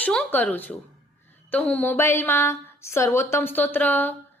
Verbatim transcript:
શું કરું છું? તો હું મોબાઈલમાં સર્વોત્તમ સ્તોત્ર,